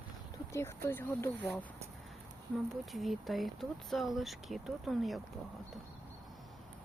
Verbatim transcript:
Тут їх хтось годував. Мабуть, Віта. І тут залишки, і тут он як багато.